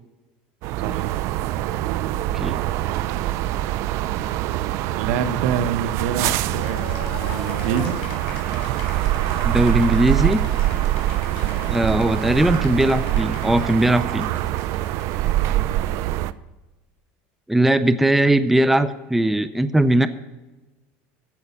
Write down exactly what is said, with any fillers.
Okay. لعبة الدوري الإنجليزي. آه هو تقريبا كان بيلعب فيه اه كان بيلعب فيه اللاعب بتاعي بيلعب في انتر ميلان.